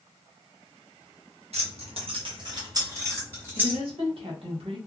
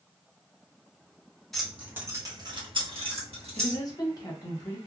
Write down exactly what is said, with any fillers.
It has been kept in pretty